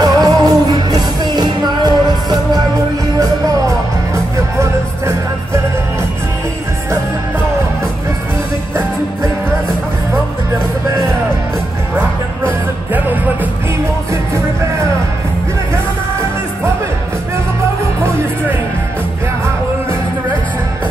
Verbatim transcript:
Oh, you kissed me, my oldest son, why were you ever born? Your brother's ten times better than you, Jesus love you more. This music that you play for us comes from the depths of hell. Rock and roll's the devil, but he wants you to rebel. You're the cameraman, this puppet, Beelzebub will pull your strings.